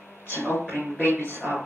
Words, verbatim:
It's an opening babies up.